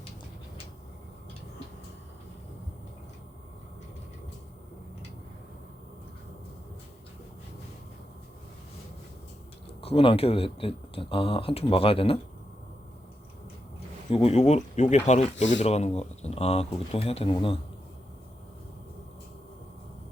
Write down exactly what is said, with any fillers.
그건 안 켜도 돼, 돼. 아, 한쪽 막아야 되나? 요거, 요거, 요게 바로 여기 들어가는 거 같잖아. 아, 그거 또 해야 되는구나.